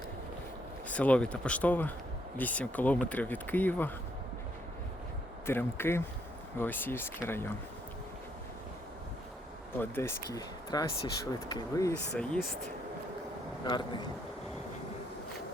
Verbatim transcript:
Село Віта-Поштове, вісім кілометрів від Києва, Теремки, Голосіївський район. По одеській трасі, швидкий виїзд, заїзд, гарний